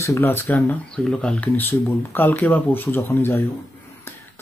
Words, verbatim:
সেগুলো আজকে আর না, সেগুলো কালকে নিশ্চয়ই বলবো, কালকে বা পরশু যখনই যাই হোক।